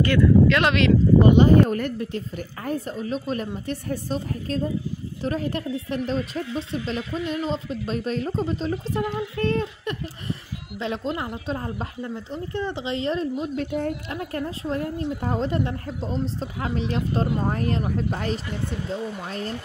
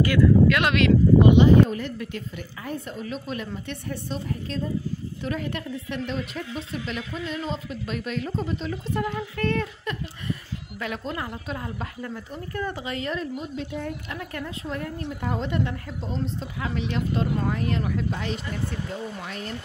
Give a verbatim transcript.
كده. يلا بينا. والله يا ولاد بتفرق. عايزه اقول لكم لما تصحي الصبح كده تروحي تاخدي السندوتشات، بصوا البلكونه انا واقفه باي باي لكم بتقول لكم صباح الخير. البلكونه على طول على البحر، لما تقومي كده تغيري المود بتاعك. انا كنشوه يعني متعوده ان انا احب اقوم الصبح اعمل لي فطار معين واحب اعيش نفسي في جو معين.